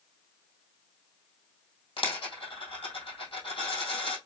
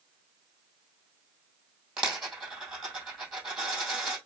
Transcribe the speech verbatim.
(no speech)